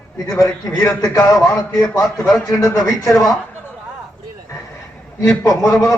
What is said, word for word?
இதுவரைக்கும் வீரத்துக்காக வானத்தையே பார்த்து விரைச்சுட்டு இருந்த வீச்சருவா இப்ப முத முத